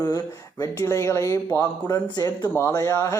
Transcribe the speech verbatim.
வெற்றிலைகளை பாக்குடன் சேர்த்து மாலையாக